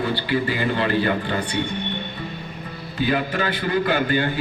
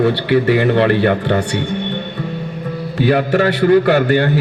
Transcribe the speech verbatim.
ਪਹੁੰਚ ਕੇ ਦੇਣ ਵਾਲੀ ਯਾਤਰਾ ਸੀ। ਯਾਤਰਾ ਸ਼ੁਰੂ ਕਰਦਿਆਂ ਹੀ